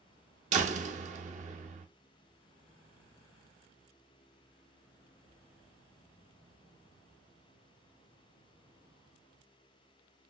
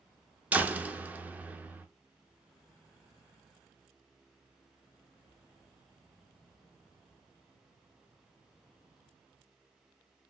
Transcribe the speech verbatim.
(no speech)